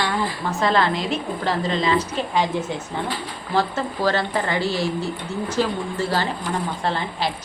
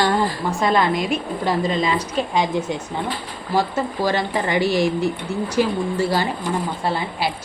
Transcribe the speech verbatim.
మసాలా అనేది ఇప్పుడు అందులో లాస్ట్కి యాడ్ చేసేసినాను. మొత్తం కూర అంతా రెడీ అయింది. దించే ముందుగానే మనం మసాలాని యాడ్